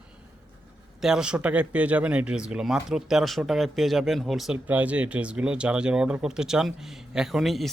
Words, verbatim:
তেরোশো টাকায় পেয়ে যাবেন এই ড্রেসগুলো, মাত্র তেরোশো টাকায় পেয়ে যাবেন হোলসেল প্রাইজে এই ড্রেসগুলো। যারা যারা অর্ডার করতে চান এখনই